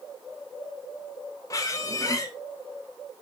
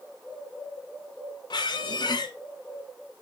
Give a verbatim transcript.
(no speech)